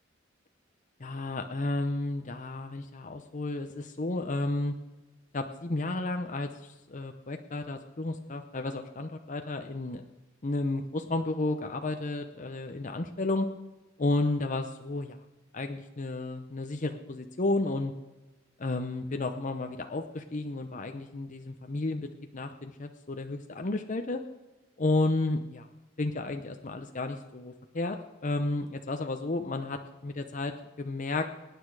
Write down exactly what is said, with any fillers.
Ja, ähm, da wenn ich da aushole, es ist so, ähm, ich habe sieben Jahre lang als, äh, Projektleiter, also Führungskraft, teilweise auch Standortleiter in einem Großraumbüro gearbeitet, äh, in der Anstellung. Und da war es so, ja, eigentlich eine 'ne sichere Position und, ähm, bin auch immer mal wieder aufgestiegen und war eigentlich in diesem Familienbetrieb nach den Chefs so der höchste Angestellte. Und ja, klingt ja eigentlich erstmal alles gar nicht so verkehrt. Ähm, jetzt war es aber so, man hat mit der Zeit gemerkt,